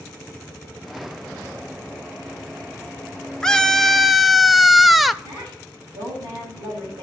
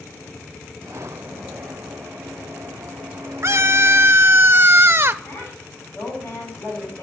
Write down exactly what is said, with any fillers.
Ah!